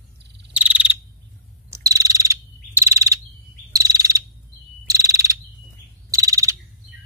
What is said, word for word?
(no speech)